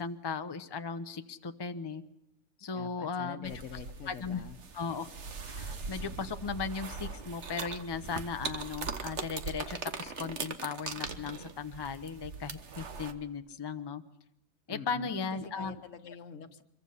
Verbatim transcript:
ng tao is around six to ten, eh. So, Dapat ah, sana medyo pasok dire-diretso, pa 'di nam ba? oo. Medyo pasok naman yung six mo pero yun nga sana ano, ah, dire-diretso tapos konting power nap lang sa tanghali like kahit fifteen minutes lang 'no? Eh, paano Mm, yan, kasi um, kaya talaga yung nap sa